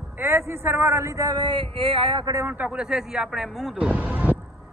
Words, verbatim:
ਇਹ ਸੀ ਸਰਵਰ ਅਲੀ ਦੇਵੇ। ਇਹ ਆਇਆ ਖੜੇ ਹੁਣ ਤੱਕ ਦੱਸੇ ਸੀ ਆਪਣੇ ਮੂੰਹ ਤੋਂ।